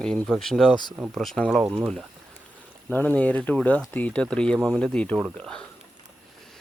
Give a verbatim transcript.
ഇൻഫെക്ഷൻ്റെ പ്രശ്നങ്ങളോ ഒന്നുമില്ല. ഇതാണ് നേരിട്ട് വിടുക. തീറ്റ ത്രീ എം എമ്മിൻ്റെ തീറ്റ കൊടുക്കുക.